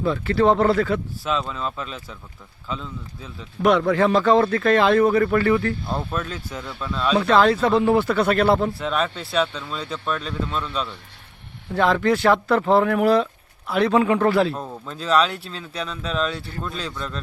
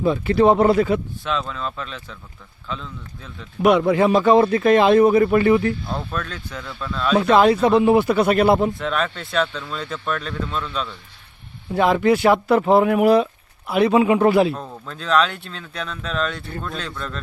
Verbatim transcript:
बर, किती वापरलं ते खत? सहा पाणी वापरले सर, फक्त खालून दिलं तर. बर बर, ह्या मकावरती काही आळी वगैरे पडली होती? अहो पडलीच सर, पण मग त्या आळीचा बंदोबस्त कसा केला आपण? सर आरपीएस शहात्तर मुळे ते पडले की मरून जात होते. म्हणजे आरपीएस शहात्तर फवारणीमुळे आळी पण कंट्रोल झाली? हो, म्हणजे आळीची मेहनत, त्यानंतर आळीची कुठल्याही प्रकार